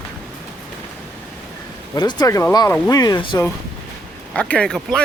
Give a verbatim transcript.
But it's taking a lot of wind, so I can't complain.